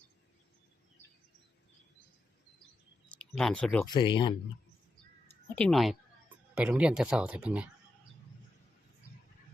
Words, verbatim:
ร้านสะดวกซื้ออย่างนั้นจริงหน่อยไปโรงเรียนแต่เช้าแต่เพิ่นไง